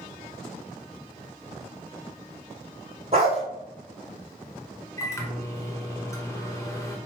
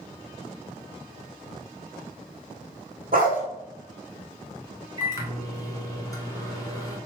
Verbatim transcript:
(no speech)